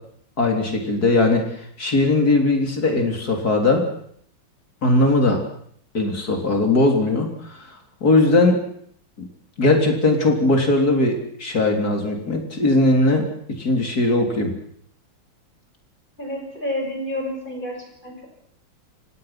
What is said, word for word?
aynı şekilde. Yani şiirin dil bilgisi de en üst safhada, anlamı da en üst safhada, bozmuyor. O yüzden gerçekten çok başarılı bir şair Nazım Hikmet. İzninle ikinci şiiri okuyayım. Evet, e, dinliyorum seni gerçekten çok.